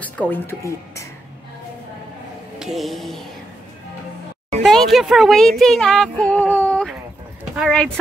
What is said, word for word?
Going to eat. Okay. Thank you for waiting, Aku. All right.